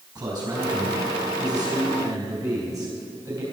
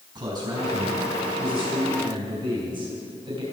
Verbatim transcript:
Close ranking is assumed and the beads. The